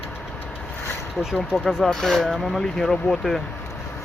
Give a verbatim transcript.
Хочу вам показати монолітні роботи